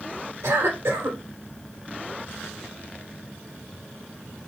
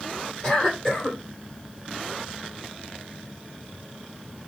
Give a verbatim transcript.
(no speech)